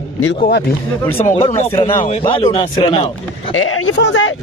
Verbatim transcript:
Nilikuwa wapi? Ulisema bado una hasira nao. Bado una hasira nao. Eh, jifunze.